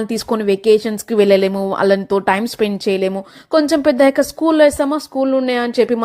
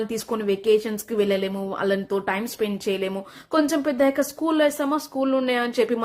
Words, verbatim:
తీసుకొని వెకేషన్స్కి వెళ్ళలేము, వాళ్ళతో టైం స్పెండ్ చేయలేము. కొంచెం పెద్ద స్కూల్లో వేస్తామా స్కూల్లో ఉన్నాయా అని చెప్పి